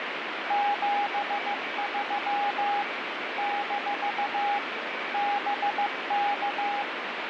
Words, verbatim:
(no speech)